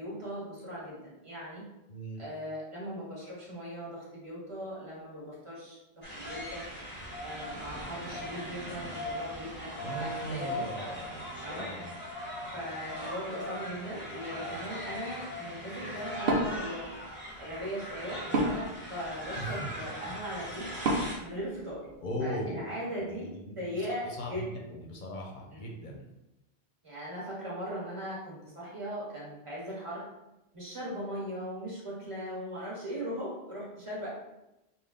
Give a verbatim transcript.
بيوطى بسرعة جدًا، يعني إمم. آآ لمّا ما باشربش مَيّة ضغطي بيوطى، لمّا ما بافطرش ضغطي بيوطى، آآ مع الحر الشديد جدًا الموضوع بيبقى فوق الخيال، آه، تمام؟ آه. فاللي هو بيبقى صعب جدًا، وكمان أنا من الناس اللي فعلًا أنا غبية شوية، إن أنا ب باشرب قهوة على الريق من غير فطار، أوه! فالعادة دي دي دي سيئة صعبة جدًا. جدًا بصراحة، إمم. جدًا. يعني أنا فاكرة مرّة إن أنا كنت صاحية كان في عِز الحر، مش شاربة مَيّة ومش واكلة وما أعرفش إيه، هوب رُحت شاربة